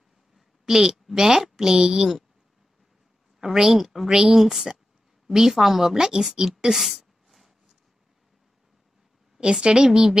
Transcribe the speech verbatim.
Play, were playing. Rain, rains. Be form verb is it is. Yesterday we